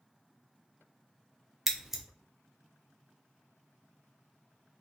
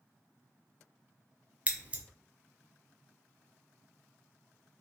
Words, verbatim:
(no speech)